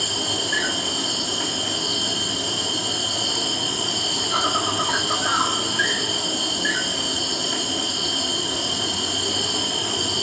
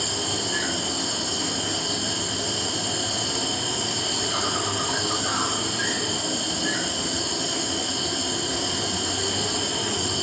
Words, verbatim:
(no speech)